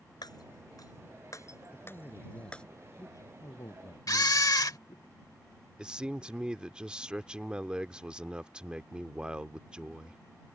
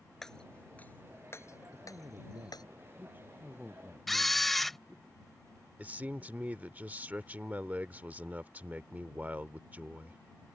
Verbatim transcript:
It seemed to me that just stretching my legs was enough to make me wild with joy.